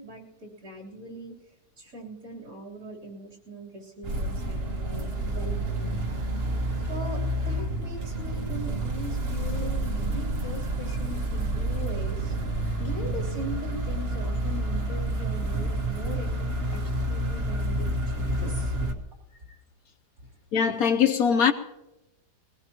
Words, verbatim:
but they gradually strengthen overall emotional resilience and uh, well-being. So that makes me to ask you my first question to you is, even the simple things often improve your mood more effect- effectively than big changes. Yeah, thank you so much.